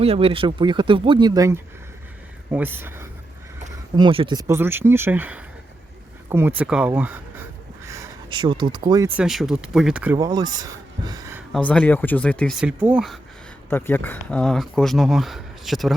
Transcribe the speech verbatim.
Я вирішив поїхати в будній день. Ось. Вмочуйтесь позручніше. Кому цікаво, що тут коїться, що тут повідкривалось. А взагалі я хочу зайти в сільпо, так як а, кожного четверга